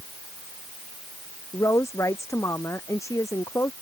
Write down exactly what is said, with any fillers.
Rose writes to Mama, and she is in close